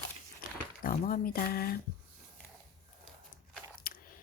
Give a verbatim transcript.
넘어갑니다.